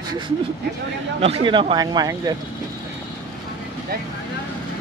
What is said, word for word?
Nói như nó hoang mang vậy.